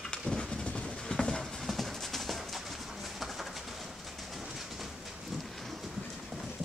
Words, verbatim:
(no speech)